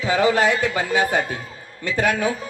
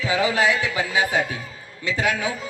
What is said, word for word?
ठरवलं आहे ते बनण्यासाठी. मित्रांनो